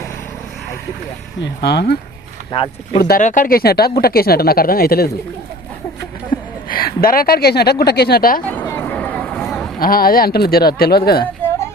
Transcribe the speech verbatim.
ఇప్పుడు దర్గా కాడికి వేసినట్ట గుట్టకి వేసినట్ట నాకు అర్థం అవుతలేదు. దర్గా కాడికి వేసినట్ట గుట్టకి వేసినట్ట అదే అంటున్నా జర తెలియదు కదా.